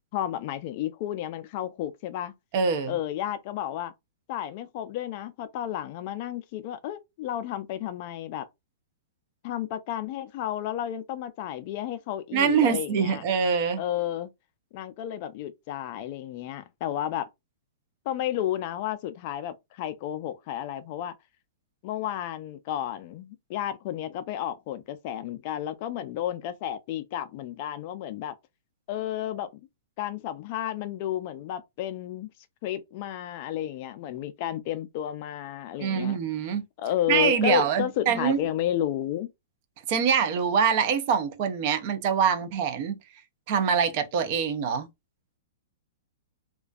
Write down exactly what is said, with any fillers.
พอแบบหมายถึงอีคู่เนี้ยมันเข้าคุกใช่ป่ะเอเอออญาติก็บอกว่าจ่ายไม่ครบด้วยนะเพราะตอนหลังอะมานั่งคิดว่าเออเราทำไปทำไมแบบทำประกันให้เขาแล้วเรายังต้องมาจ่ายเบี้ยให้เขาอีนั่นกอะน่ะสิไรอย่างเงี้ยเออเออนางก็เลยแบบหยุดจ่ายอะไรอย่างเงี้ยแต่ว่าแบบก็ไม่รู้นะว่าสุดท้ายแบบใครโกหกใครอะไรเพราะว่าเมื่อวานก่อนญาติคนเนี้ยก็ไปออกโหนกระแสเหมือนกันแล้วก็เหมือนโดนกระแสตีกลับเหมือนกันว่าเหมือนแบบ เออแบบการสัมภาษณ์มันดูเหมือนแบบเป็นสคริปต์มาอะไรอย่างเงี้ยเหมือนมีการเตรียมตัวมาอะไรออืย่างเงี้ยหือเออไม่ก็เดี๋ยวก็สุดฉันท้ายก็ยังไม่รู้ฉันอยากรู้ว่าแล้วไอ้สองคนเนี้ย มันจะวางแผนทำอะไรกับตัวเองเหรอ